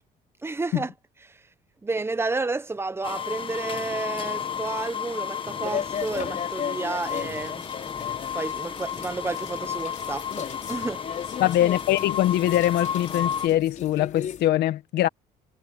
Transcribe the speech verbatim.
Bene, dai, allora adesso vado a prendere sto album, lo metto a posto, lo metto via e poi ti mando qualche foto su WhatsApp. Va bene, poi ricondivideremo alcuni pensieri sulla questione. Grazie.